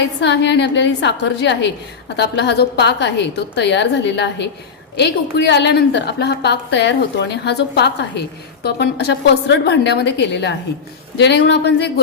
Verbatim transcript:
आहे आणि आपल्याला ही साखर जी आहे, आता आपला हा जो पाक आहे तो तयार झालेला आहे। एक उकळी आल्यानंतर आपला हा पाक तयार होतो आणि हा जो पाक आहे तो आपण अशा पसरट भांड्यामध्ये केलेला आहे, जेणेकरून आपण जे